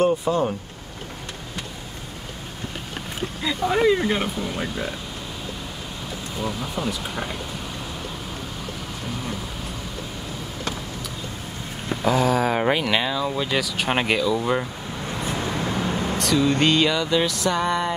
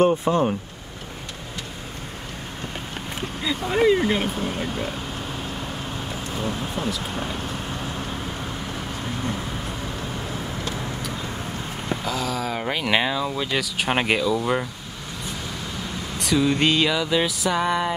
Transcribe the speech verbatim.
Slow phone. I don't even got a phone like that. Well, my phone is cracked. Uh, right now we're just trying to get over to the other side.